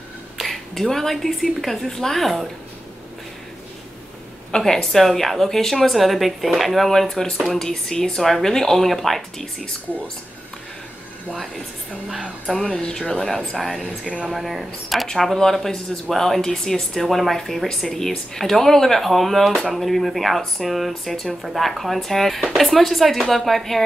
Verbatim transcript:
Do I like D C? Because it's loud. Okay, so yeah, location was another big thing. I knew I wanted to go to school in D C, so I really only applied to D C schools. Why is it so loud? Someone is drilling outside and it's getting on my nerves. I've traveled a lot of places as well, and D C is still one of my favorite cities. I don't want to live at home though, so I'm going to be moving out soon. Stay tuned for that content. As much as I do love my parents,